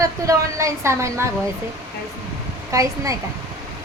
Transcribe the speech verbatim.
तुला ऑनलाईन सामान मागवायचे काहीच नाही काहीच नाही का